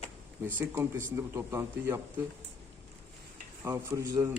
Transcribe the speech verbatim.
Meslek komitesinde bu toplantıyı yaptı. Hava fırıncıların